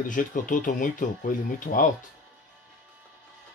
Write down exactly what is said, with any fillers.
Do jeito que eu tô, tô muito com ele muito alto.